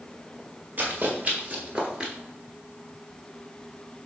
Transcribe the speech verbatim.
(no speech)